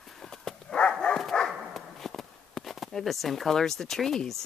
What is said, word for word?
They're the same color as the trees.